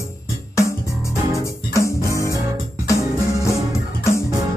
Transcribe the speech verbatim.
(no speech)